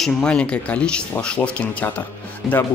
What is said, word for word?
Очень маленькое количество шло в кинотеатр, дабы